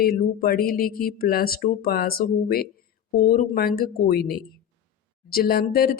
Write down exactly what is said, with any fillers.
ਘਰੇਲੂ ਪੜ੍ਹੀ ਲਿਖੀ ਪਲੱਸ ਟੂ ਪਾਸ ਹੋਵੇ, ਹੋਰ ਮੰਗ ਕੋਈ ਨਹੀਂ। ਜਲੰਧਰ